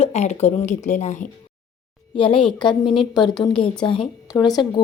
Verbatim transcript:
Add करून घेतलेला आहे. याला एकाद मिनिट परतून घ्यायचं आहे. थोडंसं